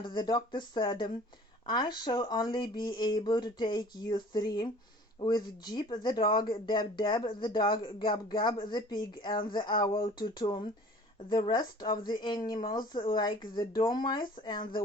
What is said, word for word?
The doctor said, I shall only be able to take you three, with Jeep the dog, Deb Deb the dog, Gab Gab the pig, and the owl Tutu. The rest of the animals, like the dormice and the